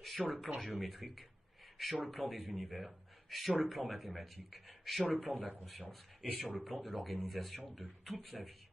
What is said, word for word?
sur le plan géométrique, sur le plan des univers, sur le plan mathématique, sur le plan de la conscience et sur le plan de l'organisation de toute la vie.